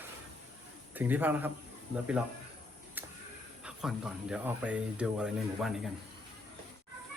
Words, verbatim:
ถึงที่พักแล้วครับแล้วพี่ล็อกพักผ่อนก่อนเดี๋ยวออกไปดูอะไรในหมู่บ้านนี้กัน